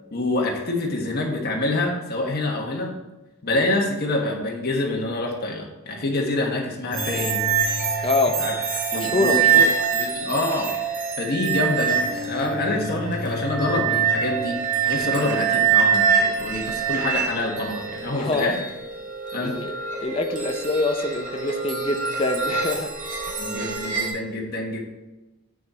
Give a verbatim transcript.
واكتيفيتيز هناك بتعملها سواء هنا او هنا، بلاقي نفسي كده بنجذب ان انا اروح تايلاند. يعني في جزيره هناك اسمها فرينج. اه مشهوره مشهوره. اه فدي جامده جامده. انا نفسي اروح هناك علشان اجرب من الحاجات دي، ونفسي اجرب الاكل بتاعهم وايه، بس كل حاجه حلال طبعا يعني هو في الاخر فاهم. الاكل الاسيوي اصلا انترستنج جدا جدا جدا جدا.